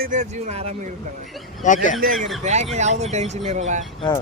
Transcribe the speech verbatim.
ಜೀವನ ಆರಾಮಾಗಿರ್ತಾವ. ಯಾಕೆ ಯಾಕೆ ಯಾವ್ದು ಟೆನ್ಷನ್ ಇರಲ್ಲ.